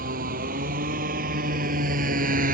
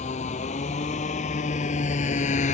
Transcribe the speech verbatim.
(no speech)